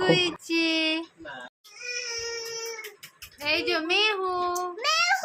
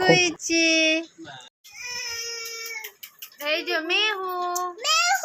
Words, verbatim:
হয়েছে। এই যে মেহু